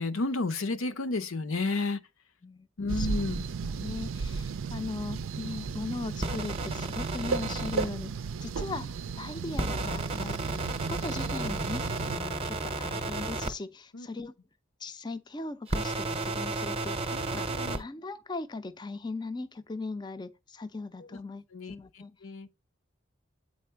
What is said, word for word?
え、どんどん薄れていくんですよね。うん、うそうでん。すね。あの、うん、物を作るってすごくね、おっしゃるように、実はアイディアが湧かないと作ること自体もね、結構大変ですし、うん。それを実際手を動かして実現するって、ま、何段階かで大変なね、局面がある作業だとほん思いますとに、ので。ええ。